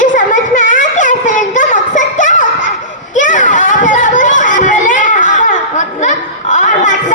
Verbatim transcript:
समझ में आया कि एफएलएन का मकसद क्या होता है? क्या मतलब और